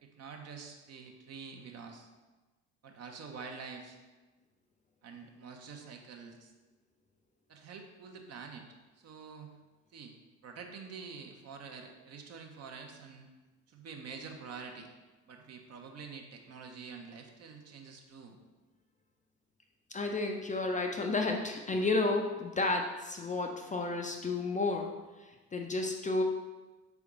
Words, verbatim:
It's not just the tree we lost, but also wildlife and moisture cycles that help cool the planet. So, see, protecting the forest, restoring forests, and should be a major priority. But we probably need technology and lifestyle changes too. I think you're right on that. And you know, that's what forests do more than just store